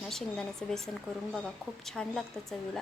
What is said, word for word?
शेंगदाण्याचं बेसन करून बघा, खूप छान लागतं चवीला.